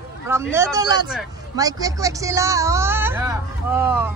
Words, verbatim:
From Netherlands. May quick-quick sila, oh. Yeah. Oh.